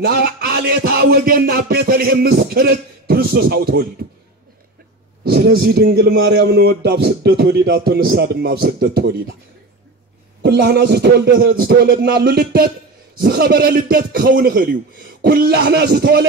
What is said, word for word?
نا عليتا وجنا بيتلهم مسكرت ክርስቶስ አውቶልዱ ስለዚህ ድንግል ማርያም ነው ወዳብ ስደት ወሊዳቶ ንሳድማ ስደት ወሊዳ ኩላህና ዝተወልደ ዝተወለድና ልደት ዝኸበረ ልደት ከውን ኸሊው ኩላህና ዝተወለ